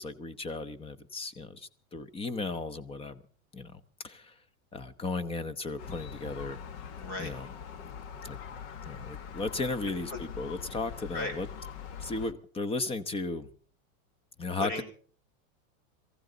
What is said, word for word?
like reach out, even if it's, you know, just through emails and what I'm, you know, uh, going in and sort of putting together, right. you know, like, you know, like, let's interview these people. Let's talk to them. Right. Let's see what they're listening to. You know, how Putting, can